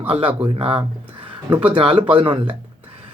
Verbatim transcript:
அல்லாஹ் கூறினான். முப்பத்தி நாலு பதினொன்றில்